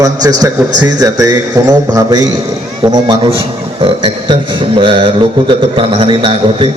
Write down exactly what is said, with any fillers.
চেষ্টা করছি যাতে কোনোভাবেই কোনো মানুষ একটা লোকও যাতে প্রাণহানি না ঘটে।